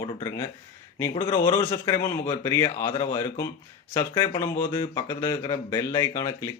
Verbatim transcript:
போட்டு விட்ருங்க. நீங்கள் கொடுக்குற ஒரு ஒரு சப்ஸ்கிரைபும் நமக்கு ஒரு பெரிய ஆதரவாக இருக்கும். சப்ஸ்கிரைப் பண்ணும்போது பக்கத்தில் இருக்கிற பெல் ஐக்கானை கிளிக்